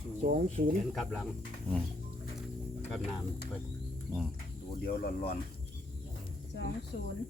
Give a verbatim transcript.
สองศูนย์เห็นกลับหลังกลับน้ำไปตัวเดียวร้อนๆสองศูนย์